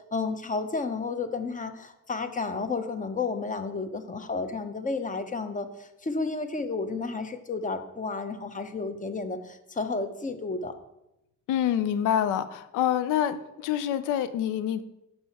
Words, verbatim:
嗯，条件能够就跟他发展啊，或者说能够我们两个有一个很好的这样一个未来这样的。所以说因为这个我真的还是就有点儿不安，然后还是有一点点的小小的嫉妒的。嗯，明白了。呃，那就是在你你